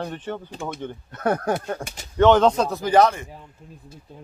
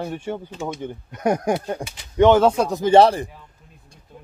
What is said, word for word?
Do čeho bychom to hodili? Jo, zase, to jsme dělali.